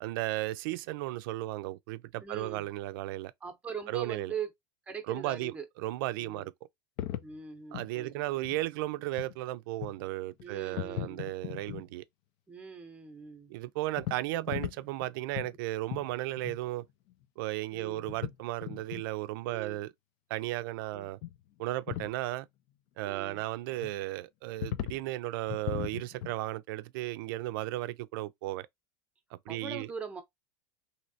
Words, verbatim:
அந்த சீசன் ஒண்ணு சொல்லுவாங்க. குறிப்பிட்ட ம். பருவகால நில காலையில அப்ப ரொம்ப பருவநிலையில. வந்து ரொம்ப கிடைக்கிறது அதிகம் அரிது. ரொம்ப அதிகமா ம். இருக்கும். ம், ம். அது எதுக்குன்னா, அது ஒரு ஏழு கிலோமீட்டர் வேகத்தில தான் போகும். அந்த ட்ர ம், அந்த ம். ரயில் வண்டியே. ம், ம், ம். இது போக நான் தனியா பயணிச்சப்ப பார்த்தீங்கன்னா, எனக்கு ரொம்ப மனநிலை எதுவும் இப்ப இங்க ம். ஒரு வருத்தமா இருந்தது, இல்ல ரொம்ப ம். தனியாக நான் ம். உணரப்பட்டேன்னா, அ ம். நான் வந்து அ திடீர்னு என்னோட இருசக்கர வாகனத்த எடுத்துட்டு இங்கேருந்து மதுரை வரைக்கும் கூட போவேன். அப்படி அவ்வளவு தூரமா?